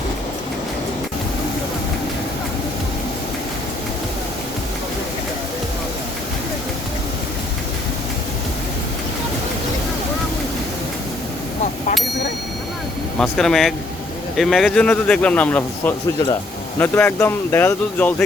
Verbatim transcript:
মাঝখানে মেঘ, এই মেঘের জন্য তো দেখলাম না আমরা সূর্যটা, নয়তো একদম দেখা যেত জল থেকে